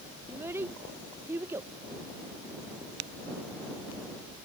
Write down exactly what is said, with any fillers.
You ready? Here we go.